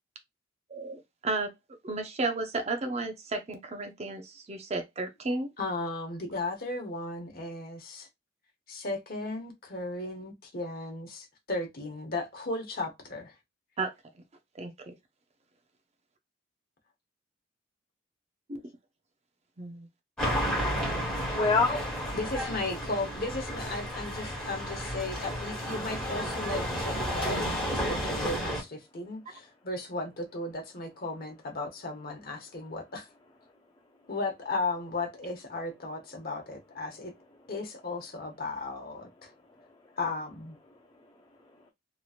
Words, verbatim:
Uh, Michelle, was the other one Second Corinthians? You said thirteen. Um, the other one is Second Corinthians thirteen, the whole chapter. Okay, thank you. Mm. Well, this is my call. This is my, I'm, I'm just I'm just saying that you, you might also like verse fifteen, verse one to two. That's my comment about someone asking what what um what is our thoughts about it, as it is also about um